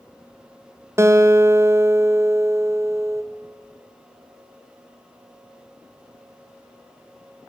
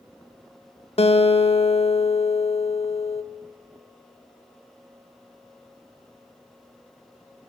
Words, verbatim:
(no speech)